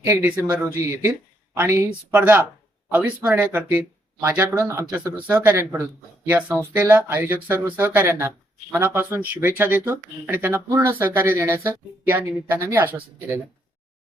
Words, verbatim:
एक डिसेंबर रोजी येतील आणि ही स्पर्धा अविस्मरणीय करतील. माझ्याकडून आमच्या सर्व सहकार्यांकडून या संस्थेला, आयोजक सर्व सहकार्यांना मनापासून शुभेच्छा देतो आणि त्यांना पूर्ण सहकार्य देण्याचं या निमित्तानं मी आश्वासन केलेलं आहे.